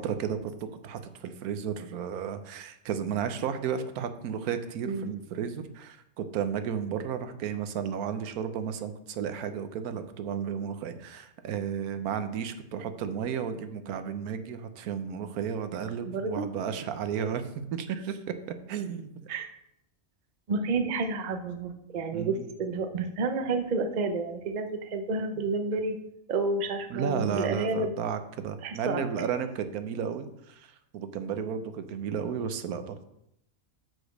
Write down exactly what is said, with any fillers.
فترة كده برضو كنت حاطط في الفريزر آه، كذا، ما انا عايش لوحدي بقى، فكنت حاطط ملوخية كتير في مم. الفريزر. كنت لما اجي من بره اروح جاي مثلا لو عندي شوربة مثلا كنت سالق حاجة وكده، لا كنت بعمل بيها ملوخية. آه ما عنديش كنت بحط المية واجيب مكعبين ماجي واحط فيهم الملوخية واقعد اقلب برضه واقعد بقى اشهق عليها. الملوخية دي حاجة عظمة يعني. بص اللي هو بس أهم حاجة تبقى سادة، يعني في ناس بتحبها بالجمبري أو مش لا عارفة لا لا لا بالأرانب، ده عك كده، مع بحسه ان عك. الارانب كانت جميلة قوي وبالجمبري برضو كانت جميلة قوي، بس لا طبعا.